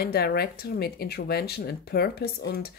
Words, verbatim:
Director mit Intervention and Purpose und